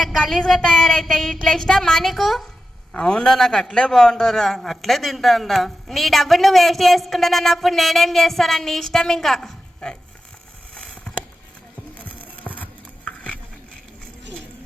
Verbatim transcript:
గలీజ్గా తయారైతాయి. ఇట్లా ఇష్టమా నీకు? అవునా, నాకు అట్లే బాగుంటారా, అట్లే తింటాను. నీ డబ్బు నువ్వు వేస్ట్ చేసుకుంటాను అన్నప్పుడు నేనేం చేస్తాను, నీ ఇష్టం. ఇంకా